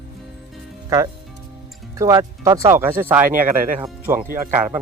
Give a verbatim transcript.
ก็คือว่าตอนเช้ากับสายๆเนี่ยก็ได้นะครับช่วงที่อากาศมัน